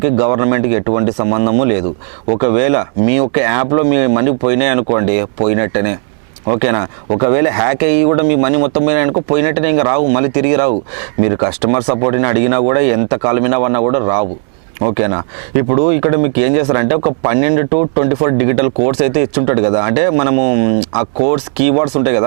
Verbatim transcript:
గవర్నమెంట్కి ఎటువంటి సంబంధము లేదు. ఒకవేళ మీ యొక్క యాప్లో మీ మనీ పోయినాయి అనుకోండి, పోయినట్టనే, ఓకేనా. ఒకవేళ హ్యాక్ అయ్యి కూడా మీ మనీ మొత్తం పోయినాయి అనుకో, పోయినట్టనే, ఇంకా రావు, మళ్ళీ తిరిగి రావు. మీరు కస్టమర్ సపోర్ట్ని అడిగినా కూడా ఎంత కాలమైనా వన్నా కూడా రావు, ఓకేనా. ఇప్పుడు ఇక్కడ మీకు ఏం చేస్తారంటే ఒక పన్నెండు to twenty four digital codes అయితే ఇచ్చుంటాడు కదా, అంటే మనము ఆ కోడ్స్ కీవర్డ్స్ ఉంటాయి కదా,